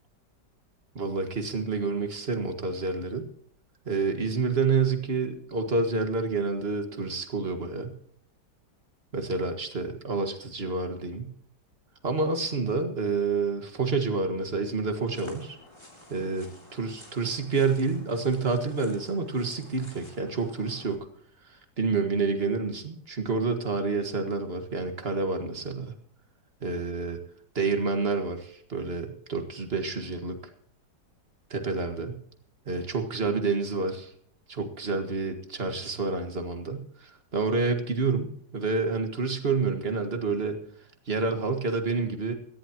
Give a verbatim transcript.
Vallahi kesinlikle görmek isterim o tarz yerleri. Ee, İzmir'de ne yazık ki o tarz yerler genelde turistik oluyor bayağı. Mesela işte Alaçatı civarı diyeyim. Ama aslında e, Foça civarı, mesela İzmir'de Foça var. E, turist, turistik bir yer değil. Aslında bir tatil beldesi ama turistik değil pek. Yani çok turist yok. Bilmiyorum, yine ilgilenir misin? Çünkü orada da tarihi eserler var. Yani kale var mesela. E, Değirmenler var. Böyle dört yüz beş yüz yıllık tepelerde. E, çok güzel bir denizi var. Çok güzel bir çarşısı var aynı zamanda. Ben oraya hep gidiyorum ve hani turist görmüyorum. Genelde böyle yerel halk ya da benim gibi